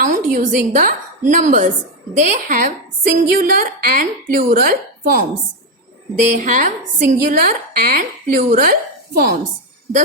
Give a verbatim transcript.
count using the numbers. They have singular and plural forms. They have singular and plural forms.